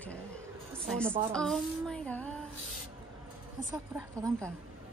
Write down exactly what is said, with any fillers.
Okay. That's nice. On the bottom. Oh my gosh. Let's go put it on